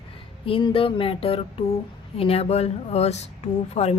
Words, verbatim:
in the matter to enable us to formulate